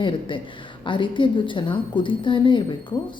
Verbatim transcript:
ಇರುತ್ತೆ. ಆ ರೀತಿ ಅದು ಚೆನ್ನಾಗಿ ಕುದೀತಾನೆ ಇರಬೇಕು.